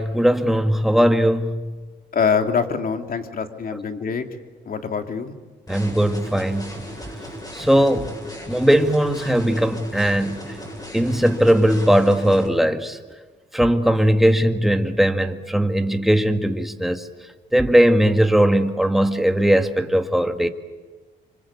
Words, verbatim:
Good afternoon. How are you? Uh, good afternoon. Thanks for asking. I'm doing great. What about you? I'm good, fine. So, mobile phones have become an inseparable part of our lives. From communication to entertainment, from education to business, they play a major role in almost every aspect of our day.